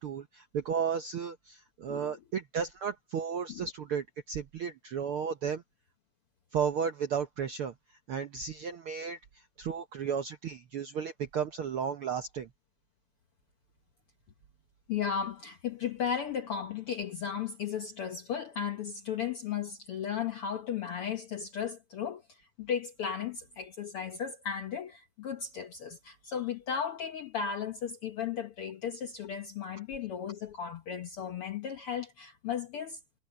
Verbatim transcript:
tool because uh, uh, it does not force the student, it simply draw them forward without pressure, and decision made through curiosity usually becomes a long lasting. Yeah, eh, preparing the competitive exams is a stressful, and the students must learn how to manage the stress through breaks, plannings, exercises, and eh, good steps. So, without any balances, even the brightest students might be lose the confidence. So, mental health must be